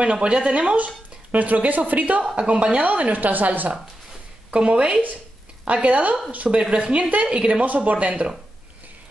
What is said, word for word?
Bueno, pues ya tenemos nuestro queso frito acompañado de nuestra salsa. Como veis, ha quedado súper crujiente y cremoso por dentro.